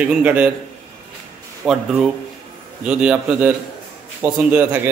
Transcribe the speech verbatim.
সেগুন কাঠের ওয়ার্ডরোব যদি আপনাদের পছন্দ হয়ে থাকে